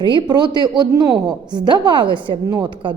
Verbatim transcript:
Три проти одного. Здавалося б, нотка